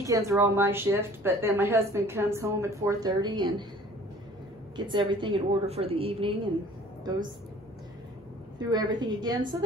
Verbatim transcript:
Weekends are all my shift, but then my husband comes home at four thirty and gets everything in order for the evening and goes through everything again. So